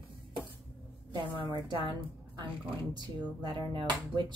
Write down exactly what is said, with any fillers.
Then when we're done, I'm going to let her know which